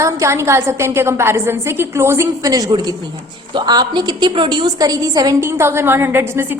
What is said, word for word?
हम क्या निकाल सकते हैं इनके कंपैरिजन से कि क्लोजिंग फिनिश गुड कितनी है। तो आपने कितनी प्रोड्यूस करी थी सेवनटीन थाउजेंड वन हंड्रेड, जिसमें